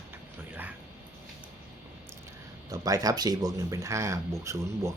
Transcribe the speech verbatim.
ต่อไปครับสี่บวกหนึ่งเป็นห้าบวกศูนย์บวก